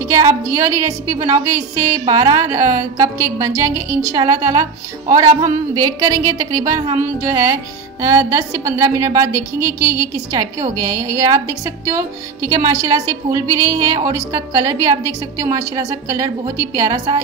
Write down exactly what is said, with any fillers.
ठीक है। आप ये वाली रेसिपी बनाओगे, इससे बारह कप केक बन जाएंगे इंशाल्लाह ताला। और अब हम वेट करेंगे, तकरीबन हम जो है दस से पंद्रह मिनट बाद देखेंगे कि ये किस टाइप के हो गए हैं। ये आप देख सकते हो, ठीक है, माशाल्लाह से फूल भी रहे हैं और इसका कलर भी आप देख सकते हो, माशाल्लाह से कलर बहुत ही प्यारा सा